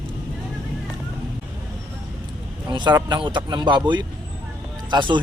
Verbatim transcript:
Ang sarap ng utak ng baboy. Kaso